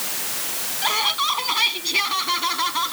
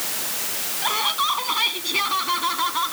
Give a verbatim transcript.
Oh my god!